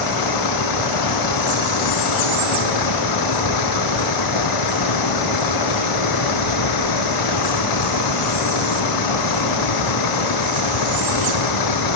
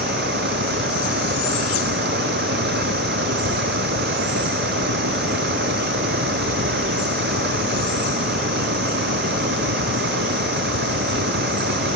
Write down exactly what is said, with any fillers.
(no speech)